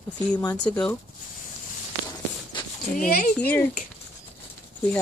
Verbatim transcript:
a few months ago. And then here